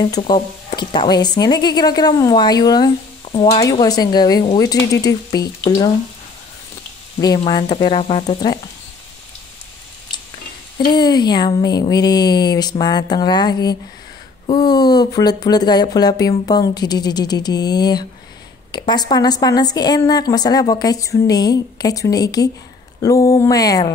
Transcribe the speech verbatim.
cukup kita wes ngene iki kira-kira wayu wayu kok sing gawe wih titik pikul nggih mantep ya rapatut rek. Aduh yummy wih wis mateng lagi uh bulat-bulat kayak bola pingpong didi didi didi pas panas-panas ki enak masalah apa kejune kejune iki lumer